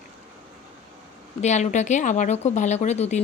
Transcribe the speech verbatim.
দিয়ে আলুটাকে আবারও খুব ভালো করে দু তিন